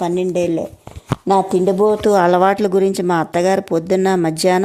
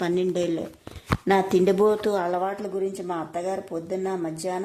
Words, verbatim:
పన్నెండేళ్ళు. నా తిండిబోతు అలవాట్ల గురించి మా అత్తగారు పొద్దున్న మధ్యాహ్నం